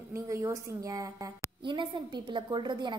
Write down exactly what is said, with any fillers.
நீங்க யோசிங்க. இன்னசென்ட் பீப்புளை கொல்றது எனக்கு